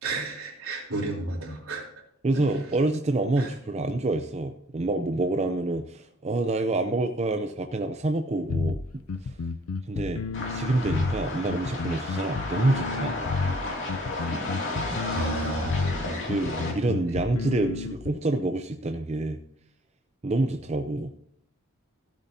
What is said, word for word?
우리 엄마도. 그래서 어렸을 때는 엄마 음식 별로 안 좋아했어. 엄마가 뭐 먹으라면은 어 나 이거 안 먹을 거야 하면서 밖에 나가 사 먹고 오고. 근데 지금 되니까 엄마 음식 보내주잖아. 너무 좋다. 그 이런 양질의 음식을 공짜로 먹을 수 있다는 게 너무 좋더라고.